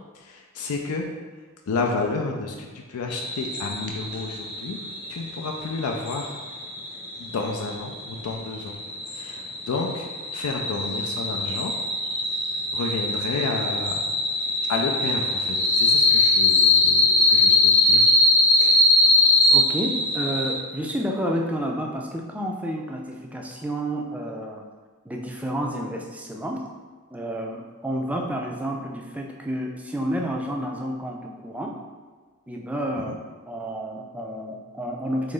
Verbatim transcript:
C'est que la valeur de ce que tu peux acheter à mille euros aujourd'hui, tu ne pourras plus l'avoir dans un an ou dans deux ans. Donc, faire dormir son argent reviendrait à, à le perdre en fait. C'est ça ce que je, que je souhaite dire. Ok, euh, je suis d'accord avec toi là-bas parce que quand on fait une classification euh, des différents investissements, euh, on va par exemple du fait que si on met l'argent dans un compte courant, et ben, on, on, on, on obtient